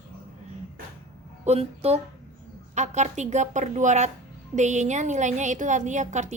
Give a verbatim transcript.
Untuk akar tiga per dua ratus D Y-nya nilainya itu tadi akar